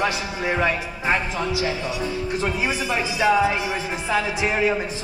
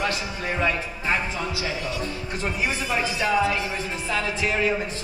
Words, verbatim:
Russian playwright Anton Chekhov. Because when he was about to die, he was in a sanitarium in